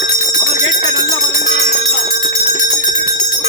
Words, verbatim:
அவர் கேட்க நல்ல வரங்கள் எல்லாம்